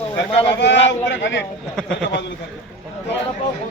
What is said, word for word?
बाबा